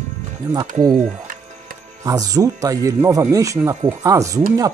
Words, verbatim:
Na cor azul, tá aí ele novamente, né, na cor azul, minha